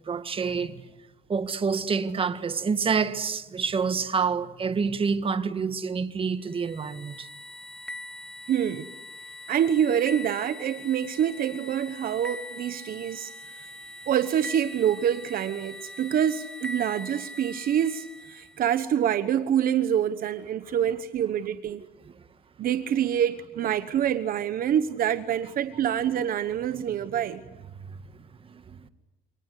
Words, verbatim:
brought shade, oaks hosting countless insects, which shows how every tree contributes uniquely to the environment. Hmm. And hearing that, it makes me think about how these trees also shape local climates because larger species cast wider cooling zones and influence humidity. They create microenvironments that benefit plants and animals nearby.